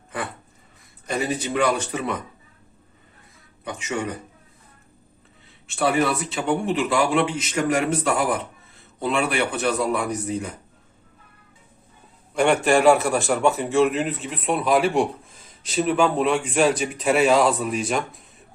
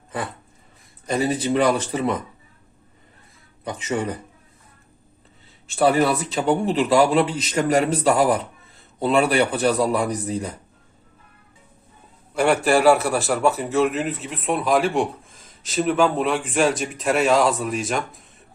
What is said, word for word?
Heh. Elini cimri alıştırma. Bak şöyle. İşte Ali Nazik kebabı budur. Daha buna bir işlemlerimiz daha var. Onları da yapacağız Allah'ın izniyle. Evet değerli arkadaşlar, bakın gördüğünüz gibi son hali bu. Şimdi ben buna güzelce bir tereyağı hazırlayacağım.